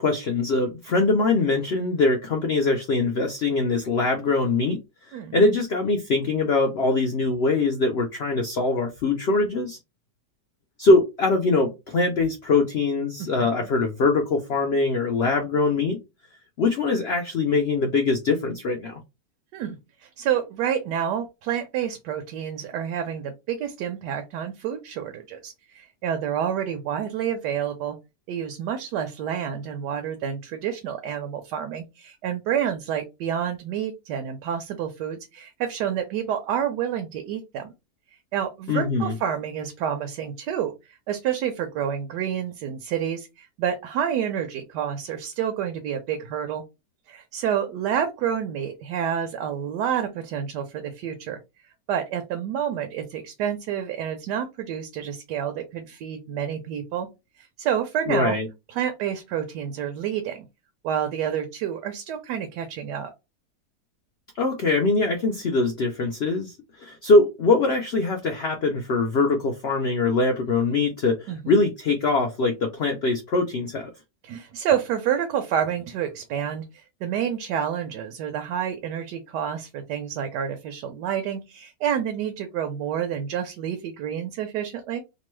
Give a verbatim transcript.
Questions. A friend of mine mentioned their company is actually investing in this lab grown meat, Hmm. and it just got me thinking about all these new ways that we're trying to solve our food shortages. So, out of you know plant-based proteins, uh, I've heard of vertical farming or lab-grown meat. Which one is actually making the biggest difference right now? Hmm. So, right now, plant based proteins are having the biggest impact on food shortages. You know, they're already widely available. They use much less land and water than traditional animal farming. And brands like Beyond Meat and Impossible Foods have shown that people are willing to eat them. Now, vertical Hmm. farming is promising too, especially for growing greens in cities, but high energy costs are still going to be a big hurdle. So, lab grown meat has a lot of potential for the future, but at the moment it's expensive and it's not produced at a scale that could feed many people. So, for now, Right. plant based proteins are leading, while the other two are still kind of catching up. Okay. I mean, yeah, I can see those differences. So, what would actually have to happen for vertical farming or lab-grown meat to Mhm. really take off like the plant-based proteins have? So, for vertical farming to expand, the main challenges are the high energy costs for things like artificial lighting and the need to grow more than just leafy greens efficiently.